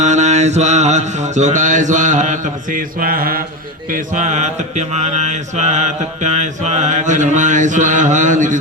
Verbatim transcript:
स्वाहाय स्वाहा शोकाय स्वाहा तपसे स्वाहा पे स्वाहा तप्यमानाय स्वाहा तप्याय स्वाहा कर्माय स्वाहा।